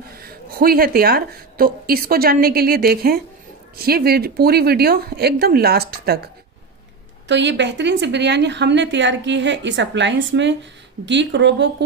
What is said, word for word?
हुई है तैयार। तो इसको जानने के लिए देखें ये वीड, पूरी वीडियो एकदम लास्ट तक। तो ये बेहतरीन सी बिरयानी हमने तैयार की है इस अप्लायंस में, गीक रोबो